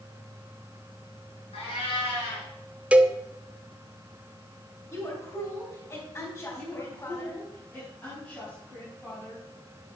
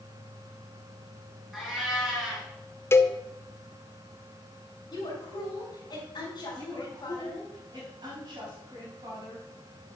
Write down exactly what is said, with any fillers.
You are cruel and unjust, you great Father. And unjust, great Father.